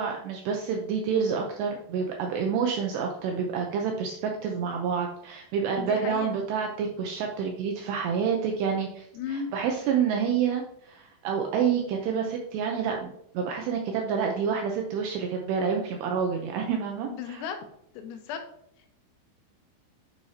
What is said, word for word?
مش بس بديتيلز اكتر، بيبقى بايموشنز اكتر، بيبقى كذا برسبكتيف مع بعض، بيبقى دي الباك جراوند حقيقة. بتاعتك والشابتر الجديد في حياتك يعني. مم. بحس ان هي او اي كاتبه ست يعني، لا ببقى حاسه ان الكتاب ده، لا دي واحده ست وش اللي كاتباه، لا يمكن يبقى راجل يعني فاهمه. بالظبط بالظبط.